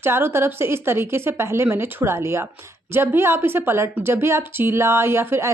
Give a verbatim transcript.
चारों तरफ से इस तरीके से पहले मैंने छुड़ा लिया। जब भी आप इसे पलट जब भी आप चीला या फिर